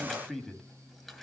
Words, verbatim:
treated.